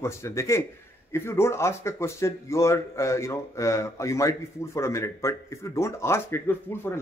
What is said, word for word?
question. देखें, if you don't ask a question, you are, uh, you know, uh, you might be fooled for a minute. But if you don't ask it, you're fooled for a